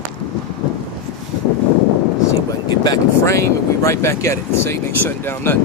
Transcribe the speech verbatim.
See if I can get back in frame and we right back at it. Satan ain't shutting down nothing.